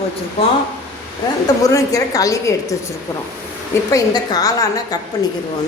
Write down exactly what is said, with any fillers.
வச்சுருக்கோம். இந்த முருங்கைக்கீரை கழுவி எடுத்து வச்சுருக்குறோம். இப்போ இந்த காளானை கட் பண்ணிக்கிடுவோம்.